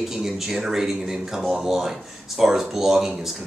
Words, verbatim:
making and generating an income online as far as blogging is concerned.